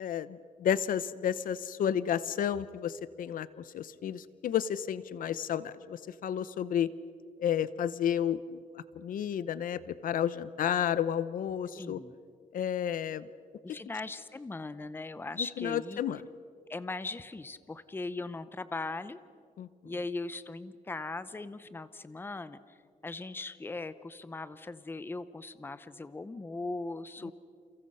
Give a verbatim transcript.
Eh, dessas dessa sua ligação que você tem lá com seus filhos, o que você sente mais saudade? Você falou sobre, eh, fazer o a comida, né, preparar o jantar, o almoço, Sim. eh, o Em que finais de semana, né, eu No acho que final de aí semana. é mais difícil, porque aí eu não trabalho, e Uhum. aí eu estou em casa e no final de semana a gente, eh, costumava fazer eu costumava fazer o Hum. almoço